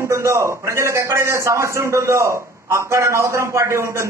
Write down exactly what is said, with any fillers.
ఉంటుందో, ప్రజలకు ఎక్కడైతే సమస్య ఉంటుందో అక్కడ నవతరం పార్టీ ఉంటుంది.